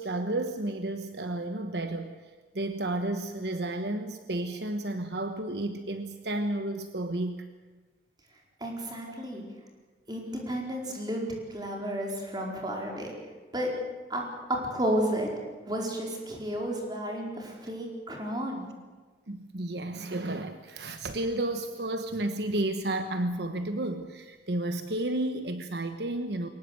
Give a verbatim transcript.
Struggles made us, uh, you know, better. They taught us resilience, patience, and how to eat instant noodles per week. Independence looked glamorous from far away, but up, up close it was just chaos wearing a fake crown. Yes, you're correct. Still, those first messy days are unforgettable. They were scary, exciting, you know,